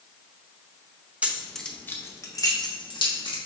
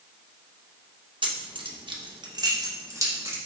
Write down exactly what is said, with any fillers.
(no speech)